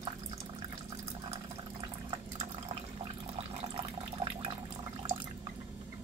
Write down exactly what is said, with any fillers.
(no speech)